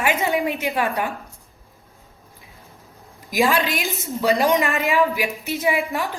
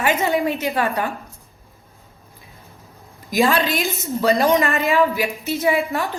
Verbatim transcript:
काय झालंय माहितीये का, आता ह्या रील्स बनवणाऱ्या व्यक्ती ज्या आहेत ना, तो